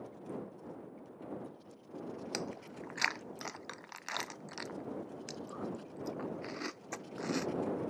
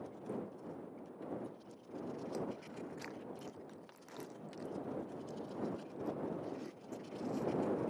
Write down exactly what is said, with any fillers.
(no speech)